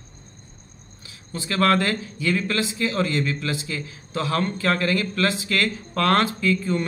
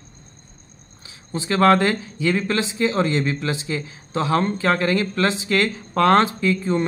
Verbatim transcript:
उसके बाद है ये भी प्लस के और ये भी प्लस के, तो हम क्या करेंगे प्लस के पाँच पी क्यू में